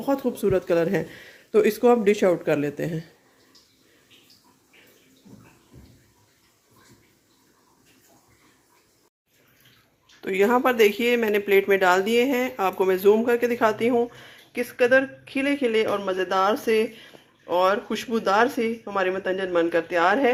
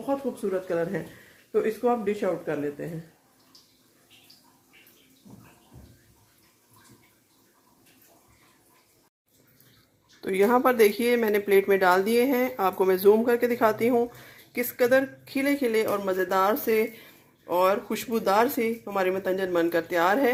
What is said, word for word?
बहुत खूबसूरत कलर है। तो इसको हम डिश आउट कर लेते हैं। तो यहाँ पर देखिए मैंने प्लेट में डाल दिए हैं। आपको मैं जूम करके दिखाती हूँ किस कदर खिले खिले और मज़ेदार से और खुशबूदार से हमारे मतंजन बनकर तैयार है।